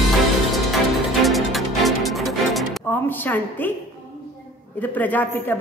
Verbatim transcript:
ಓಂ ಶಾಂತಿ. ಇದು ಪ್ರಜಾಪಿತ